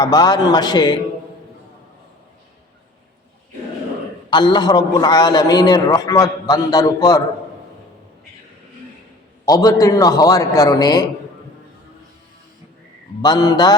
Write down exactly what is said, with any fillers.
শাবান মাসে আল্লাহ রব্বুল আলামিনের রহমত বান্দার উপর অবতীর্ণ হওয়ার কারণে বান্দা